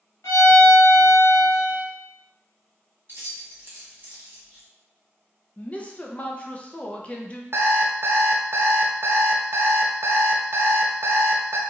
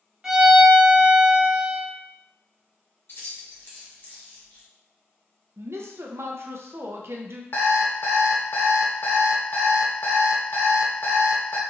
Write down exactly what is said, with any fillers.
Mister Montresor can do